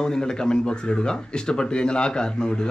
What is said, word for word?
നിങ്ങളുടെ കമൻറ്റ് ബോക്സിൽ ഇടുക. ഇഷ്ടപ്പെട്ട് കഴിഞ്ഞാൽ ആ കാരണം ഇടുക.